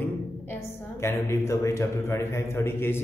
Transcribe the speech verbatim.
Yes, sir. Can you lift the weight up to twenty-five to thirty kilograms?